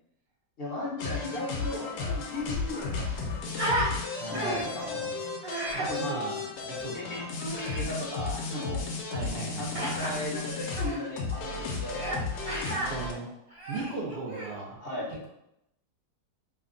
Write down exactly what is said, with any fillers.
でワンちゃん意外と水中に来るかもしれない。まあそうね、映画とかのはいはいはいなんか猫の方が結構